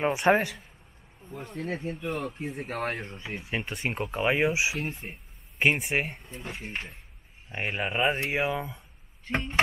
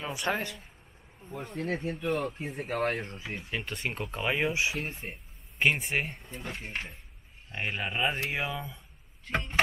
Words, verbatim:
¿Lo sabes? Pues tiene ciento quince caballos o sí. ciento cinco caballos. quince. quince. ciento quince. Ahí la radio. Sí.